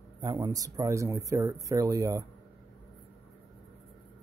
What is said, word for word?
That one's surprisingly fair, fairly uh,